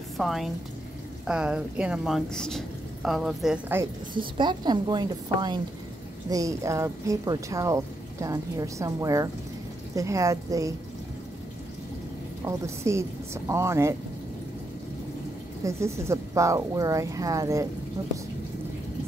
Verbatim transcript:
find uh, in amongst all of this. I suspect I'm going to find the uh, paper towel down here somewhere that had the all the seeds on it, because this is about where I had it. Oops.